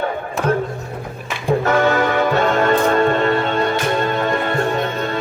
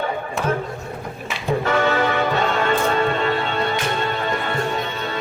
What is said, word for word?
(no speech)